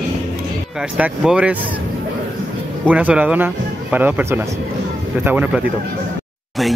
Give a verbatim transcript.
Hashtag pobres, una sola dona para dos personas. Pero está bueno el platito.